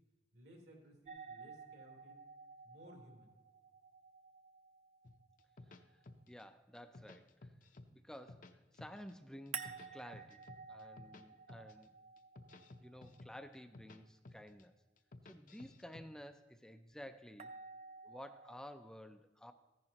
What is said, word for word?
less aggressive, less chaotic, more human. Yeah, that's right. Because silence brings clarity, and and you know clarity brings kindness. So this kindness is exactly what our world